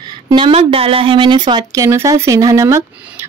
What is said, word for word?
नमक डाला है मैंने स्वाद के अनुसार, सेंधा नमक।